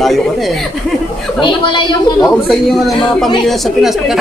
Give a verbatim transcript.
Tayo ka na eh. May wala yung ano. Kung sa inyo mga pamilya sa Pinas.